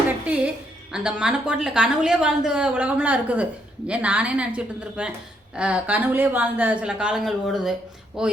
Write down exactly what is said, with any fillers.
கட்டி அந்த மனக்கோட்டையில் கனவுலேயே வாழ்ந்த உலகம்லாம் இருக்குது. ஏன் நானே நினச்சிட்டு இருந்திருப்பேன், கனவுலேயே வாழ்ந்த சில காலங்கள் ஓடுது. ஓ